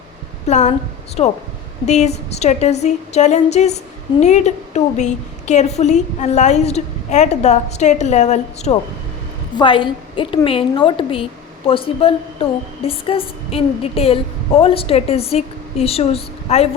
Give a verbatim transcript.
plan, stop. These strategy challenges need to be carefully analyzed at the state level, stop. While it may not be possible to discuss in detail all strategic issues, I